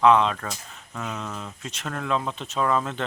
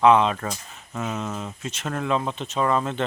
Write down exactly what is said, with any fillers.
আর পিছনের লম্বা তো চওড়া আমি